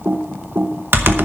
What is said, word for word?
(no speech)